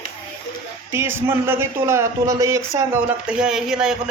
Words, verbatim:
तीस म्हणलं की तुला तुला लय एक सांगावं लागतं. ह्या हिला एक